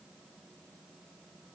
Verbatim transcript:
(no speech)